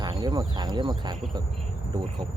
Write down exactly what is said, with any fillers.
ขางเยอะมาขางเยอะมาขางก็แบบดูดเข้าไป